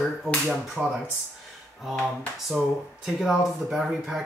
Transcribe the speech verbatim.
O E M products. Um, so take it out of the battery pack